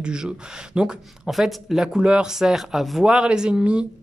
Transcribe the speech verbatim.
du jeu. Donc en fait, la couleur sert à voir les ennemis